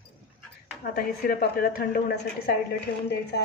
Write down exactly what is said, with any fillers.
आता हे सिरप आपल्याला थंड होण्यासाठी साईडला ठेवून द्यायचं आहे.